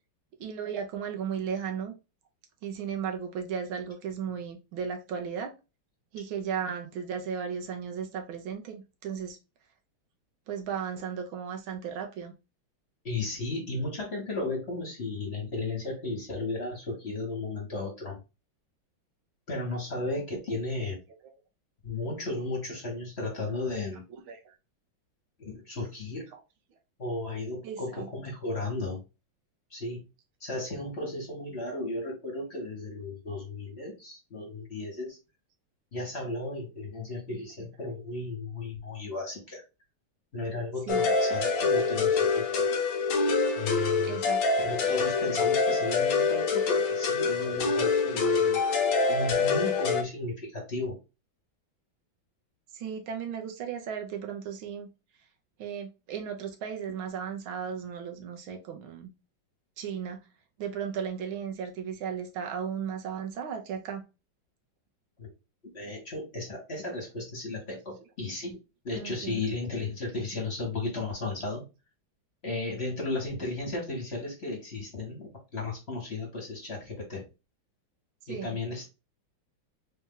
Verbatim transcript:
y lo veía como algo muy lejano y sin embargo pues ya es algo que es muy de la actualidad y que ya desde hace varios años está presente. Entonces pues va avanzando como bastante rápido. Y sí, y mucha gente lo ve como si la inteligencia artificial hubiera surgido de un momento a otro, pero no sabe que tiene muchos, muchos años tratando de surgir o ha ido poco a poco Exacto. mejorando, ¿sí? O sea, ha sido un proceso muy largo. Yo recuerdo que desde los dos mil, dos mil diez, ya se hablaba de inteligencia artificial, pero muy, muy, muy básica. No era algo tan Sí, avanzado como lo tenemos ahorita. Eh, exacto. pero todos pensamos que sería un momento a otro porque sí, de un momento a otro muy, muy, muy significativo. Sí, también me gustaría saber de pronto si eh, en otros países más avanzados, no los, no sé, como China, de pronto la inteligencia artificial está aún más avanzada que acá. De hecho, esa, esa respuesta sí la tengo. Y sí, de hecho, Ujú. sí, la inteligencia artificial está un poquito más avanzado. Eh, dentro de las inteligencias artificiales que existen, la más conocida pues es ChatGPT. Y Sí, también es,